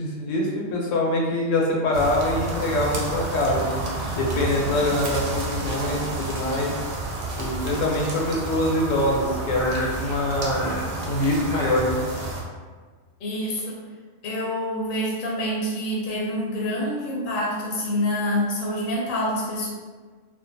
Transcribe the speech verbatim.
Isso, e o pessoal meio que já separava e entregava para casa, né? Dependendo das condições e tudo mais, especialmente para pessoas idosas, que era uma, um risco maior. Isso. Eu vejo também que teve um grande impacto assim na saúde mental das pessoas.